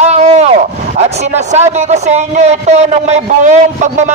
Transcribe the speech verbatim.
tao. At sinasabi ko sa inyo ito nung may buong pagmamahal